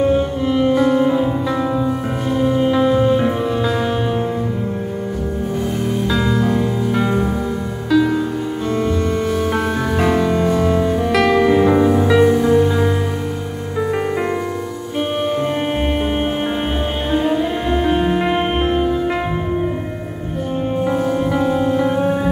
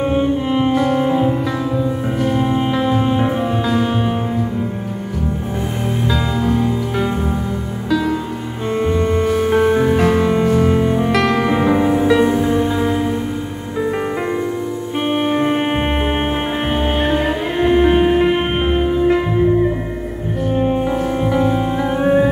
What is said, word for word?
(no speech)